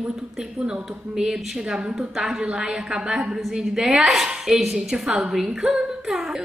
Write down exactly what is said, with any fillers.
muito tempo não, tô com medo de chegar muito tarde lá e acabar a brusinha de dez reais. Ei, gente, eu falo brincando, tá? Eu